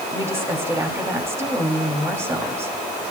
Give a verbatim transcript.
We discussed it after that still, only more ourselves.